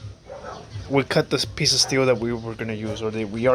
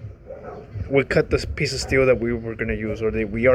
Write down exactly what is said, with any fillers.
we cut this piece of steel that we were going to use, or that we are